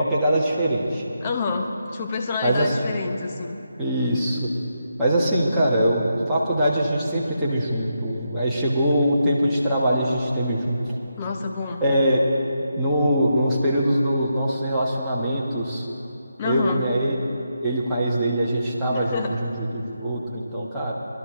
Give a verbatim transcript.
uma pegada diferente. Aham, uhum. Tipo, personalidades Mas, diferentes, assim. Isso. Mas assim, cara, eu, faculdade a gente sempre teve junto. Aí chegou o tempo de trabalho e a gente teve junto. Nossa, bom. É, no, nos períodos dos nossos relacionamentos, uhum. eu com a minha ex, ele com a ex dele, a gente tava junto de um jeito ou de outro. Então, cara,